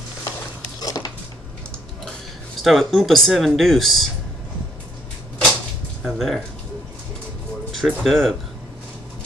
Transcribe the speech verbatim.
Start with Oompa seven deuce. Out there. Trip dub.